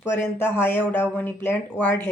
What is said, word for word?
पर्यंत हा एवढा मनी प्लांट वाढले.